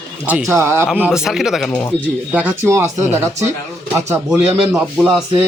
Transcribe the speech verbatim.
আচ্ছা সার্কিটটা দেখান মামা। জি দেখাচ্ছি মামা, আস্তে আস্তে দেখাচ্ছি। আচ্ছা ভলিউমের নবগুলো আছে,